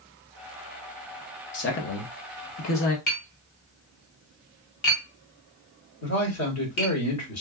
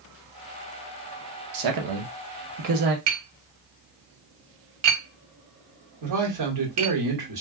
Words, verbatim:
Secondly, because I... But I found it very interesting.